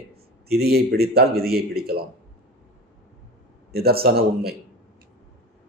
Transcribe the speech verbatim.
திதியை பிடித்தால் விதியை பிடிக்கலாம். நிதர்சன உண்மை.